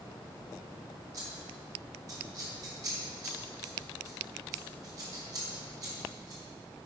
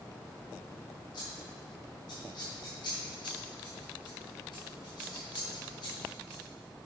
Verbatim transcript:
(no speech)